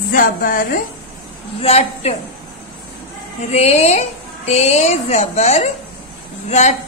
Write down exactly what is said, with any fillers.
जबर रट, रे टे जबर रट।